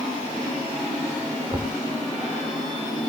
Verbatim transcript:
(no speech)